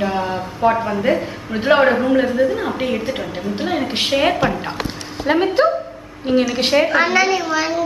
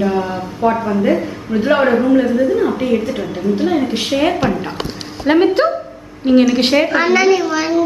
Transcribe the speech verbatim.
பாட் வந்து மிருதுலாவோட ரூம்ல இருந்தது நான் அப்படியே எடுத்துட்டு வந்துட்டேன். மிருதுலா எனக்கு ஷேர் பண்ணிட்டான். இல்ல மித்து நீங்க எனக்கு ஷேர் பண்ணி